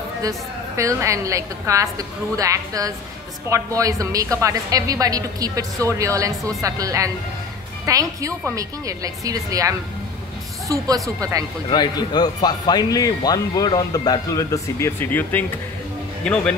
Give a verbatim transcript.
this film and like the cast, the crew, the actors, the spot boys, the makeup artists, everybody to keep it so real and so subtle. And thank you for making it. Like seriously, I'm super super thankful. Right. Uh, finally, one word on the battle with the C B F C. Do you think, you know, when